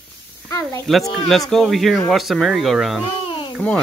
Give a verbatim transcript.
I like let's let's go over here and watch the merry-go-round. Come on.